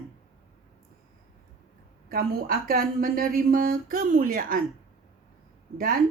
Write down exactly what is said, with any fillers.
Kamu akan menerima kemuliaan dan